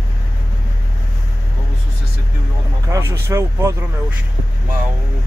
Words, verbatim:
Ovo su se setili odmah. Kažu sve u podrume ušli. Ma, u